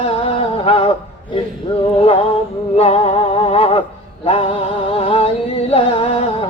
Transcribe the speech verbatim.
illallah, la ilahe